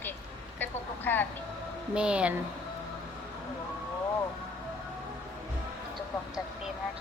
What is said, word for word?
ไปพบลูกค้าสิแมนโอ้จะบอกจัดเต็มนะ